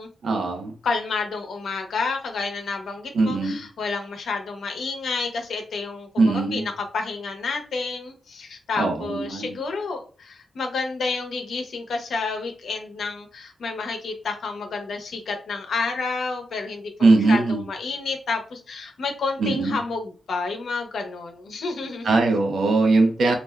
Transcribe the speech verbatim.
Oo. Kalmadong umaga kagaya ng nabanggit mo, Mm. walang masyadong maingay kasi ito yung kumbaga Mm. pinakapahinga natin. Oo Tapos naman. siguro maganda yung gigising ka sa weekend ng may makikita kang magandang sikat ng araw, pero hindi pa masyadong Mhm. mainit tapos may konting Mm. hamog pa, yung mga gano'n. Ay oo, yung tina